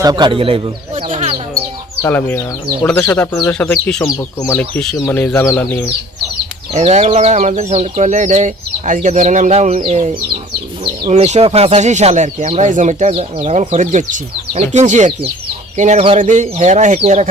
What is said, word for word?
সব কাট গেলে কালামিয়া। ওনাদের সাথে আপনাদের সাথে কি সম্পর্ক, মানে কি মানে ঝামেলা নিয়ে? এরা আমাদের সম্পর্ক হলে এটাই আজকে ধরেন আমরা উনিশশো পঁচাশি সালে আর কি আমরা এই জমিটা যখন খরিদ করছি মানে কিনছি আর কি, কেনার পরে দিই হেরা হেকিনারা